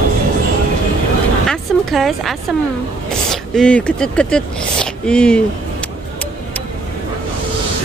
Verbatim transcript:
Asam guys, asam. Ih, ketut ketut. Ih.